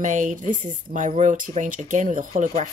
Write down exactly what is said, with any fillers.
made. This is my royalty range again with a holographic